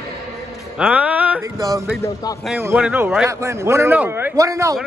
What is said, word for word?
Huh? Big dog, big dog, stop playing with me. Want to know, right? Stop playing with me. Want to know, right? Want to know.